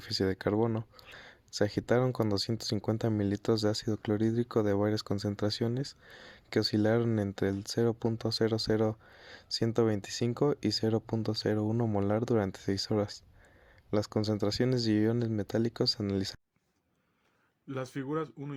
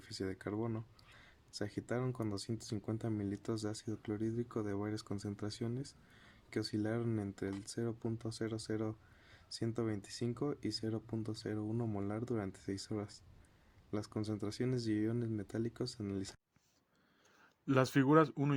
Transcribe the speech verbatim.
superficie de carbono. Se agitaron con doscientos cincuenta mililitros de ácido clorhídrico de varias concentraciones que oscilaron entre el cero punto cero cero ciento veinticinco y cero punto cero uno molar durante seis horas. Las concentraciones de iones metálicos se analizaron. Las figuras uno